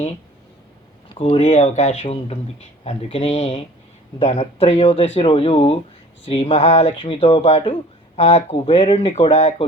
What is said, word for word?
కోరే అవకాశం ఉంటుంది. అందుకనే ధనత్రయోదశి రోజు శ్రీ మహాలక్ష్మితో పాటు ఆ కుబేరుణ్ణి కూడా